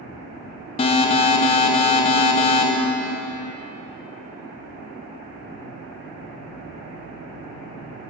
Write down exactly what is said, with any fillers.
(no speech)